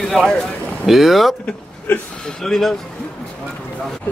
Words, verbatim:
Yep.